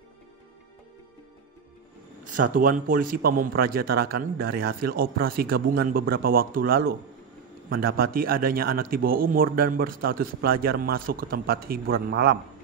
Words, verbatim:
Satuan Polisi Pamong Praja Tarakan dari hasil operasi gabungan beberapa waktu lalu mendapati adanya anak di bawah umur dan berstatus pelajar masuk ke tempat hiburan malam.